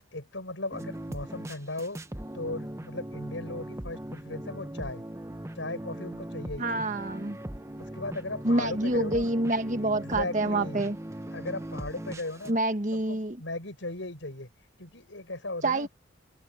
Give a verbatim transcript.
एक तो मतलब अगर मौसम ठंडा हो तो मतलब इंडियन लोगों की फर्स्ट प्रेफरेंस है वो चाय चाय कॉफी उनको चाहिए ही। हाँ। उसके बाद अगर आप मैगी हो गई, मैगी बहुत खाते हैं वहाँ पे। अगर आप पहाड़ों पे गए हो ना मैगी तो मैगी चाहिए ही चाहिए, क्योंकि एक ऐसा होता है